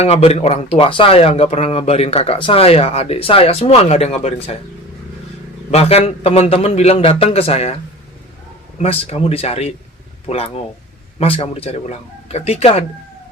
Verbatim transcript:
ngabarin orang tua saya, nggak pernah ngabarin kakak saya, adik saya, semua nggak ada yang ngabarin saya. Bahkan teman-teman bilang datang ke saya, Mas, kamu dicari Pulango. Mas, kamu dicari Pulango. Ketika